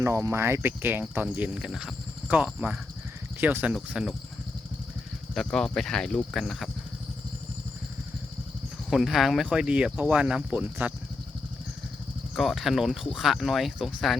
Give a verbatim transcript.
หน่อไม้ไปแกงตอนเย็นกันนะครับก็มาเที่ยวสนุกสนุกแล้วก็ไปถ่ายรูปกันนะครับหนทางไม่ค่อยดีอ่ะเพราะว่าน้ำฝนซัดก็ถนนขรุขระน้อยสงสาร